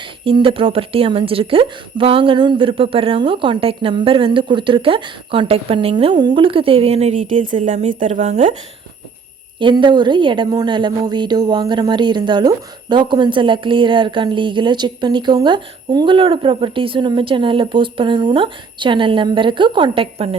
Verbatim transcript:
இந்த ப்ராப்பர்ட்டி அமைஞ்சிருக்கு. வாங்கணும்னு விருப்பப்படுறவங்க காண்டாக்ட் நம்பர் வந்து கொடுத்துருக்கேன். காண்டாக்ட் பண்ணிங்கன்னா உங்களுக்கு தேவையான டீட்டெயில்ஸ் எல்லாமே தருவாங்க. எந்த ஒரு இடமோ நிலமோ வீடோ வாங்குற மாதிரி இருந்தாலும் டாக்குமெண்ட்ஸ் எல்லாம் கிளியராக இருக்கான்னு லீகலாக செக் பண்ணிக்கோங்க. உங்களோட ப்ராப்பர்ட்டிஸும் நம்ம சேனலில் போஸ்ட் பண்ணணுன்னா சேனல் நம்பருக்கு காண்டாக்ட் பண்ணுங்கள்.